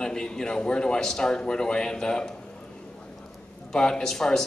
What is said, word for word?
I mean, you know, where do I start? Where do I end up? But as far as